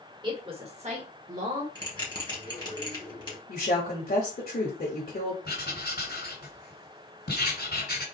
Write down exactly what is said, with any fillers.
You shall confess the truth that you killed